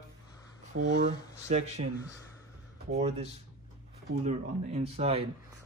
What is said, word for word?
four sections for this cooler on the inside.